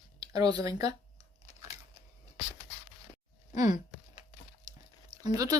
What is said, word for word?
Розовенька. Ммм. Тут